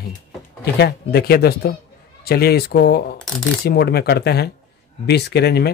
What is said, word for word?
ठीक है। देखिए दोस्तों, चलिए इसको डीसी मोड में करते हैं बीस के रेंज में।